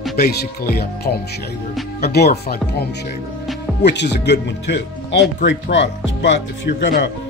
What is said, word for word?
basically a palm shaver, a glorified palm shaver, which is a good one too. All great products, but if you're gonna